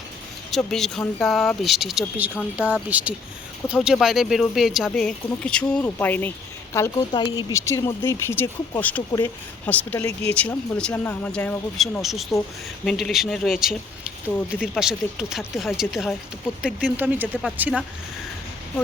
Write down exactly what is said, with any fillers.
চব্বিশ ঘন্টা বৃষ্টি, চব্বিশ ঘন্টা বৃষ্টি। কোথাও যে বাইরে বেরোবে যাবে কোনো কিছুর উপায় নেই। কালকেও তাই এই বৃষ্টির মধ্যেই ভিজে খুব কষ্ট করে হসপিটালে গিয়েছিলাম। বলেছিলাম না আমার জামাইবাবু ভীষণ অসুস্থ, ভেন্টিলেশনে রয়েছে, তো দিদির পাশে তো একটু থাকতে হয়, যেতে হয়। তো প্রত্যেক দিন তো আমি যেতে পারছি না,